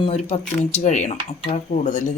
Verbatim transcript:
ഒരു പത്ത് മിനിറ്റ് കഴിയണം, അപ്പോൾ കൂടുതൽ